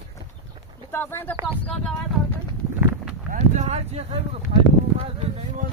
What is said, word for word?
Bir tane de Pascal bir ayet aldı. Bence her şey kaybolup kaybolup olmaz.